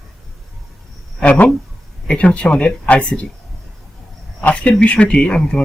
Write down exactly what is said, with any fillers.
এবং এটা হচ্ছে আমাদের আইসিটি। আজকের বিষয়টি আমি